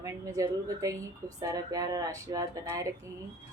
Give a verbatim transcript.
Comment में ज़रूर बताइए। खूब सारा प्यार और आशीर्वाद बनाए रखें।